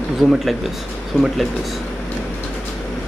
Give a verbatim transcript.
zoom it like this, zoom it like this.